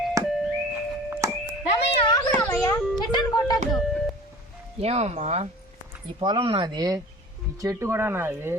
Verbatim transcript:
రామయ్య ఆగు రామయ్య, చెట్టుని కొట్టద్దు. ఏమమ్మా, ఈ పొలం నాది, ఈ చెట్టు కూడా నాది.